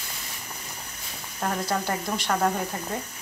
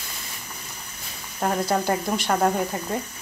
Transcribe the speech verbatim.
তাহলে চালটা একদম সাদা হয়ে থাকবে।